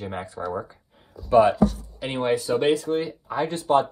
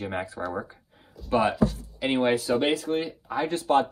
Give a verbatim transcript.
J Max where I work. But anyway, so basically, I just bought